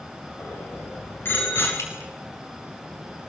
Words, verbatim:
(no speech)